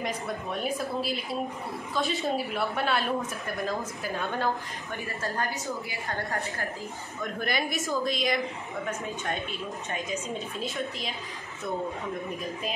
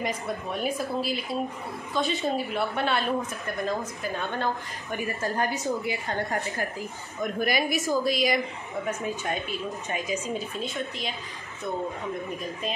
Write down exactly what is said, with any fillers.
मैं इसके बाद बोल नहीं सकूँगी, लेकिन कोशिश करूँगी ब्लॉग बना लूँ। हो सकता है बनाऊँ, हो सकता है ना बनाऊँ। और इधर तलहा भी सो गया खाना खाते खाते ही, और हुरैन भी सो गई है। और बस मैं चाय पी लूँ, तो चाय जैसी मेरी फिनिश होती है तो हम लोग निकलते हैं।